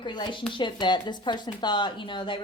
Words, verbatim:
relationship that this person thought, you know, they